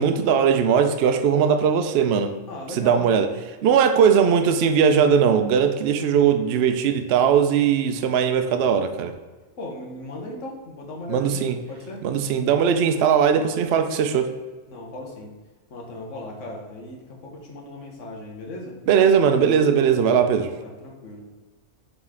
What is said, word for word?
muito da hora de mods que eu acho que eu vou mandar pra você, mano. Pra Ah, você dar uma legal. olhada. Não é coisa muito assim viajada, não. Garanto que deixa o jogo divertido e tal, e seu mining vai ficar da hora, cara. Pô, me me manda aí então. Vou dar uma Mando olhadinha. sim. Pode ser? Mando sim. Dá uma olhadinha, instala lá e depois você me fala o que você achou. Não, falo sim. Natan, eu vou lá, cara. Aí daqui a pouco eu te mando uma mensagem aí, beleza? Beleza, mano. Beleza, beleza. Vai lá, Pedro. Tá, tranquilo.